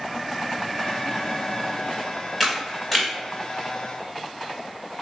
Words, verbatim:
(no speech)